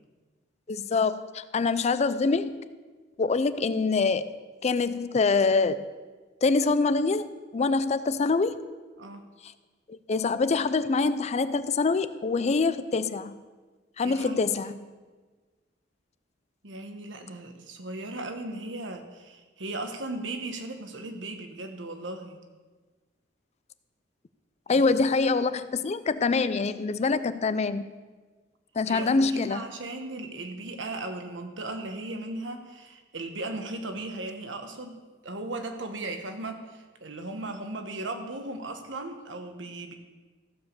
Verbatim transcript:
بالضبط. أنا مش عايزة أصدمِك وأقول لِك إن كانت آه، تاني صدمة ليّا وأنا في تالتة ثانوي. اه. آآ صاحبتي حضرت معايا امتحانات تالتة ثانوي وهي في التاسع، حامل في يا التاسع. يا عيني، لا ده صغيرة قوي ان هي هي اصلا بيبي، شالت مسؤولية بيبي بجد والله. أيوه دي حقيقة والله، بس هي كانت تمام، يعني بالنسبة لها كانت تمام، ما كانش هي عندها ممكن مشكلة. عشان ال- البيئة او المنطقة اللي هي منها، البيئة المحيطة بيها يعني اقصد، هو ده الطبيعي، فاهمة؟ اللي هم هم بيربوهم اصلا او بي